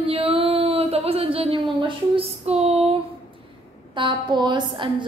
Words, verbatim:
Tapos andyan yung mga shoes ko. Tapos andyan